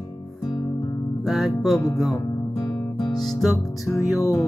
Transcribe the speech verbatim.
like bubblegum stuck to your